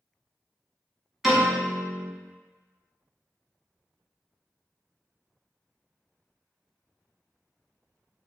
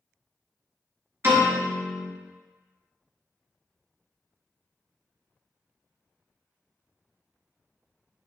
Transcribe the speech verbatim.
(no speech)